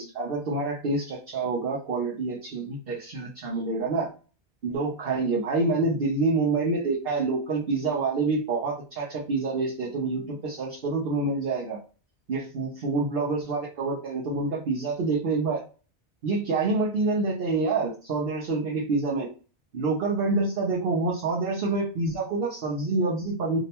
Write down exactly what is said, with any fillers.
अगर तुम्हारा टेस्ट अच्छा होगा, क्वालिटी अच्छी होगी, टेक्सचर अच्छा मिलेगा ना, लोग खाएंगे भाई। मैंने दिल्ली मुंबई में देखा है, लोकल पिज्जा वाले भी बहुत अच्छा अच्छा पिज्जा बेचते हैं। तुम यूट्यूब पे सर्च करो, तुम्हें मिल जाएगा। ये फूड ब्लॉगर्स वाले कवर करें, तुम उनका पिज्जा तो देखो एक बार। ये क्या ही मटेरियल देते हैं यार, सौ डेढ़ सौ रुपए के पिज्जा में। लोकल वेंडर्स का देखो, वो सौ डेढ़ सौ रुपए पिज्जा को ना सब्जी वब्जी पनीर